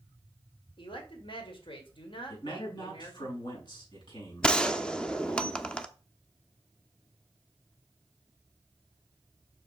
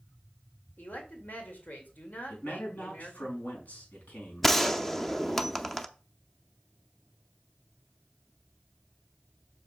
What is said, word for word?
Elected magistrates do not... It mattered not American... from whence it came.